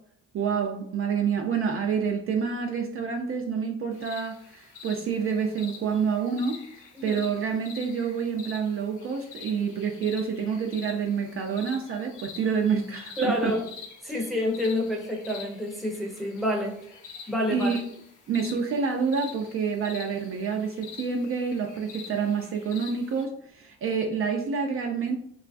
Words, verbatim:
Wow, madre mía. Bueno, a ver, el tema restaurantes no me importa pues ir de vez en cuando a uno, pero realmente yo voy en plan low cost y prefiero, si tengo que tirar del Mercadona, ¿sabes? Pues tiro del Mercadona. Claro, sí, sí, entiendo perfectamente. Sí, sí, sí, vale, vale, y vale. Me surge la duda porque, vale, a ver, mediados de septiembre, los precios estarán más económicos. Eh, la isla realmente